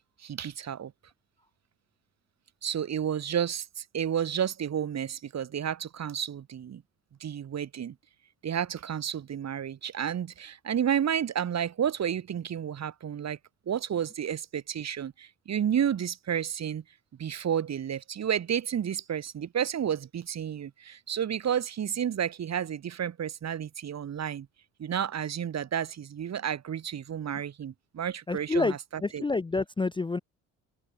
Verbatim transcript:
he beat her up. So it was just it was just a whole mess because they had to cancel the the wedding. They had to cancel the marriage. And and in my mind, I'm like, what were you thinking will happen? Like, what was the expectation? You knew this person before they left. You were dating this person. The person was beating you. So because he seems like he has a different personality online, you now assume that that's his. You even agree to even marry him. Marriage I feel preparation like has I started. feel like that's not even